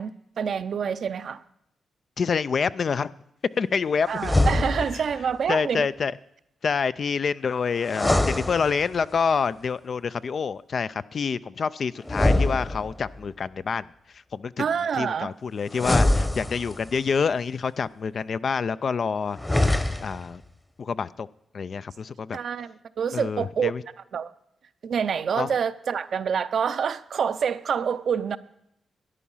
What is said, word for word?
แสดงด้วยใช่ไหมคะที่แสดงอยู่เว็บหนึ่งครับเนี่ยอยู่เว็บใช่มาแว็บหนึ่งใช่ใช่ใช่ที่เล่นโดยเจนนิเฟอร์ลอเรนซ์แล้วก็เดโรเดคาปิโอใช่ครับที่ผมชอบซีนสุดท้ายที่ว่าเขาจับมือกันในบ้านผมนึกถึงที่คุณจอยพูดเลยที่ว่าอยากจะอยู่กันเยอะๆอะไรอย่างนี้ที่เขาจับมือกันในบ้านแล้วก็รออุกกาบาตตกอะไรอย่างเงี้ยครับรู้สึกว่าแบบใช่มันรู้สึกอบอุ่นนะครับแบบไหนๆก็จะจากกันไปแล้วก็ขอเซฟความอบอุ่นนะ